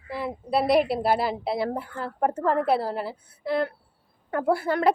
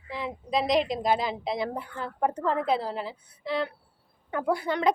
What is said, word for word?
ഇതെൻ്റെ A T M കാർഡാണ് കേട്ടോ. ഞാൻ അപ്പുറത്ത് പോകാൻ നിൽക്കാമെന്ന് പറഞ്ഞാണ്. അപ്പോൾ നമ്മുടെ